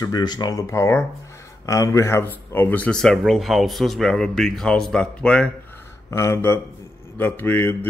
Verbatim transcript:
distribution of the power. And we have obviously several houses. We have a big house that way, and that that we